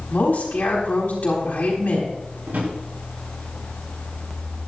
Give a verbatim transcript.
Most scarecrows don't, I admit.